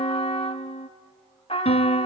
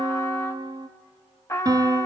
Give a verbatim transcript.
(no speech)